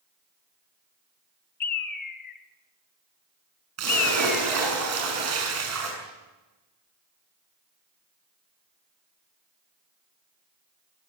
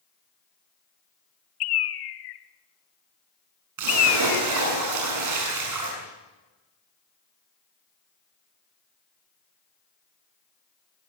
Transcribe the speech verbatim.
(no speech)